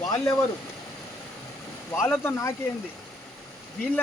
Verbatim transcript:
వాళ్ళెవరు? వాళ్ళతో నాకేంది? వీళ్ళ